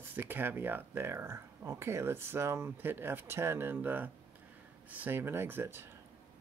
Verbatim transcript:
That's the caveat there. Okay, let's um, hit F ten and uh, save and exit.